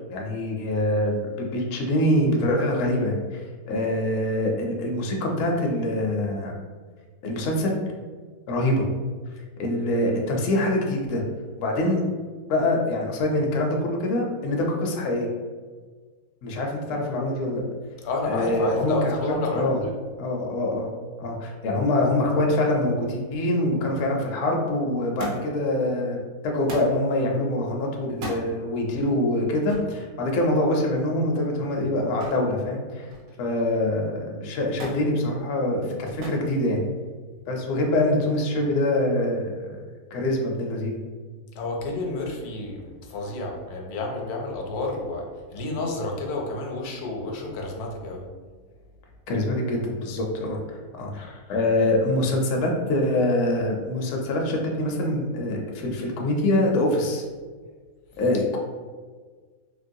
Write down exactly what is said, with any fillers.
يعني آه، ب- بتشدني بطريقة غريبة يعني. آه، ال- الموسيقى بتاعت ال- المسلسل رهيبة. ال- التمثيل حاجة جديدة. وبعدين بقى يعني أصلا من الكلام ده كله كده إن ده قصة حقيقية. مش عارف أنت تعرف المعلومة دي ولا لأ. اه لا، عارف آه، عارف هو ده اصلا كإخراج، خبر اه عالمي. اه اه اه اه يعني هما هما اخوات فعلا موجودين وكانوا فعلا في الحرب، وبعد كده اتجهوا بقى ان هما يعملوا مراهنات وال- ويديروا كده. بعد كده الموضوع وسع منهم لدرجة ان هما ايه بقى مع الدولة، فاهم. فشدني بصراحة في- كفكرة جديدة يعني. بس وغير بقى ان توماس شيلبي ده كاريزما ابن اللذين. هو كيليان ميرفي فظيع يعني، بيعمل بيعمل ادوار وليه نظرة كده، وكمان وشه وشه كاريزماتيك قوي. كاريزماتيك جدا بالظبط، اه اه آه، مسلسلات آه، مسلسلات شدتني مثلا آه، في في الكوميديا ذا اوفيس.